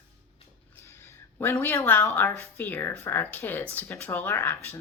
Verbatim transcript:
When we allow our fear for our kids to control our actions,